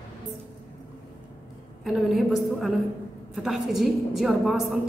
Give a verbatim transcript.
انا من اهي بصوا انا فتحت دي دي أربعة سم